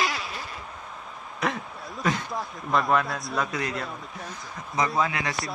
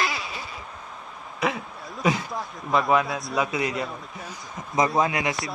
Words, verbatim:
भगवान ने लक दे दिया, भगवान ने नसीब